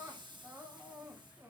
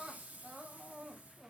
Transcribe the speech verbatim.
(no speech)